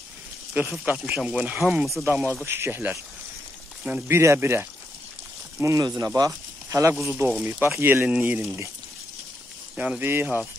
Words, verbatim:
qırxıb qatmışam qoyun. Hamısı damlazlıq şişəklər. Yəni, birə-birə. Bunun özünə bax. Hələ quzu doğmayıb. Bax, yelinli-yelindi. Yəni, deyil, ha,